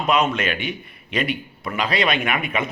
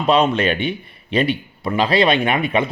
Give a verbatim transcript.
பாவம் இல்லையாடி? ஏண்டி இப்போ நகையை வாங்கினா நீ கழுத்து